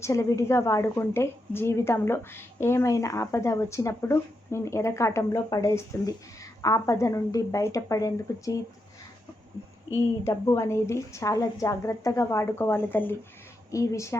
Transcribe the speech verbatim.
విచ్చలవిడిగా వాడుకుంటే జీవితంలో ఏమైనా ఆపద వచ్చినప్పుడు నేను ఎరకాటంలో పడేస్తుంది. ఆపద నుండి బయటపడేందుకు జీ ఈ డబ్బు అనేది చాలా జాగ్రత్తగా వాడుకోవాలి తల్లి. ఈ విషయం